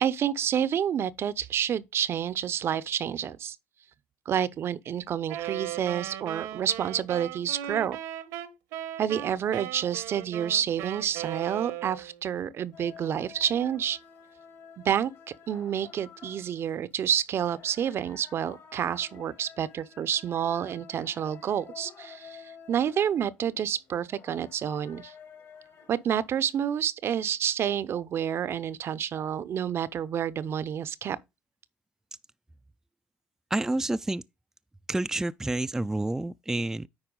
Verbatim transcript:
I think saving methods should change as life changes, like when income increases or responsibilities grow. Have you ever adjusted your saving style after a big life change? Bank make it easier to scale up savings while cash works better for small intentional goals. Neither method is perfect on its own. What matters most is staying aware and intentional no matter where the money is kept. I also think culture plays a role in